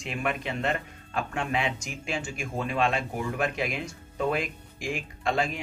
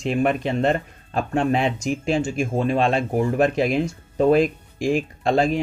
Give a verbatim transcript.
Chamber के अंदर अपना मैच जीतते हैं जो कि होने वाला है गोल्डबर्ग के अगेंस्ट। तो वो एक एक अलग ही